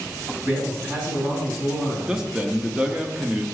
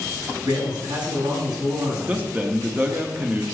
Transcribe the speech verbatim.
We have to pass it along before. Just then, the dugout canoe